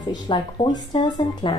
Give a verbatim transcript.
fish like oysters and clams.